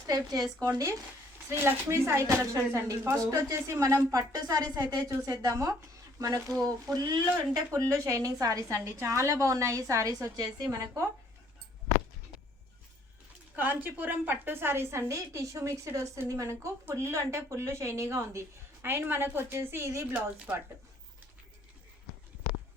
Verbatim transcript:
Subscribe చేసుకోండి. Shri Lakshmi Sai collections అండి. First వచ్చేసి మనం పట్టు సారీస్ అయితే చూసేద్దాము. మనకు ఫుల్ అంటే ఫుల్ షైనింగ్ సారీస్ అండి, చాలా బాగున్నాయి. సారీస్ వచ్చేసి మనకు కాంచీపురం పట్టు సారీస్ అండి. టిష్యూ మిక్స్డ్ వస్తుంది, మనకు ఫుల్ అంటే ఫుల్ షైనీగా ఉంది. అండ్ మనకు వచ్చేసి ఇది బ్లౌజ్ పార్ట్.